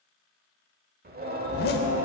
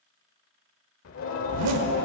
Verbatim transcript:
(no speech)